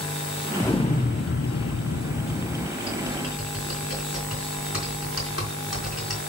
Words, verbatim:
(no speech)